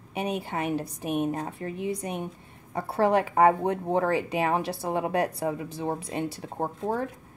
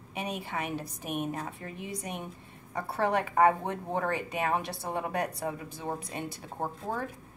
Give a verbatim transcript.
any kind of stain. Now, if you're using acrylic, I would water it down just a little bit so it absorbs into the corkboard.